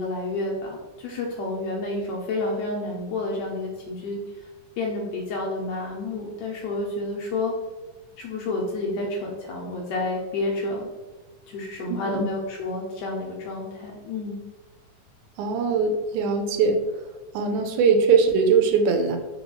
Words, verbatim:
来越吧，就是从原本一种非常非常难过的这样的一个情绪，变得比较的麻木。但是我又觉得说，是不是我自己在逞强，我在憋着，就是什么话都没有说这样的一个状态。嗯。哦，了解。哦，那所以确实就是本来